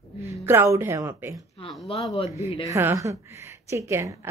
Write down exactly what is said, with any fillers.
Crowd है वहाँ पे। हाँ, वहाँ बहुत भीड़ है। हाँ ठीक है।